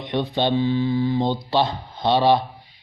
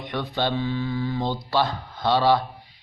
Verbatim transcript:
صحفا مطهرة